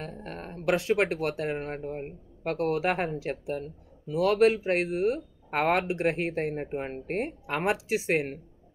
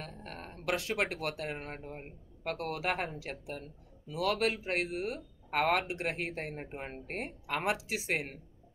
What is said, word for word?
Brush పట్టిపోతాడు అన్నమాట వాళ్ళు. ఒక ఉదాహరణ చెప్తాను. నోబెల్ ప్రైజు అవార్డు గ్రహీత అయినటువంటి అమర్త్య సేన్